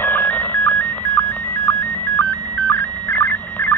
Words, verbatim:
(no speech)